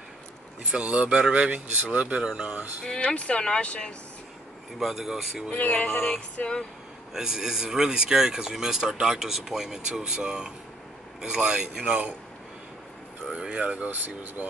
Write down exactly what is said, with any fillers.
You feeling a little better, baby? Just a little bit or nauseous? Mm, I'm still nauseous. You about to go see what's going on. I got a headache still. It's, it's really scary because we missed our doctor's appointment too, so it's like, you know, we gotta go see what's going on.